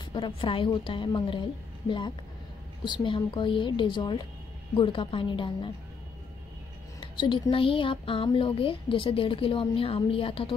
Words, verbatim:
Fry होता है mongrel black, उसमें हमको ये डिज़ोल्व गुड़ का पानी डालना है। सो जितना ही आप आम लोगे, जैसे डेढ़ किलो हमने आम लिया था तो